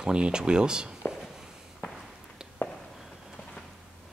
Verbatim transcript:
twenty inch wheels.